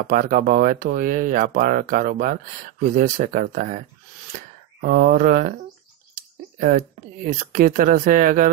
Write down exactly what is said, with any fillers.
व्यापार का भाव है तो ये व्यापार कारोबार विदेश से करता है। और इसके तरह से अगर